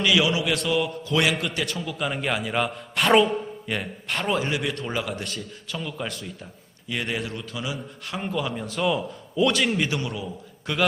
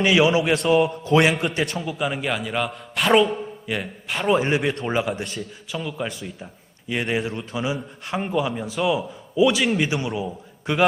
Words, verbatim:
연옥에서 고행 끝에 천국 가는 게 아니라 바로 예, 바로 엘리베이터 올라가듯이 천국 갈 수 있다. 이에 대해서 루터는 항거하면서 오직 믿음으로 그가